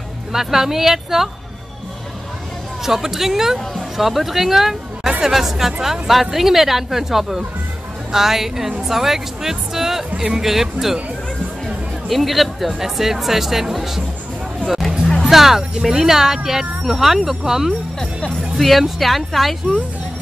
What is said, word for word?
Was machen wir jetzt noch? Shoppe trinken. Shoppe trinken. Weißt du, was ich gerade sage? Was trinken wir dann für ein Shoppe? Ei in sauer gespritzte, im Gerippte. Im Gerippte? Selbstverständlich. So. so, die Melina hat jetzt ein Horn bekommen zu ihrem Sternzeichen.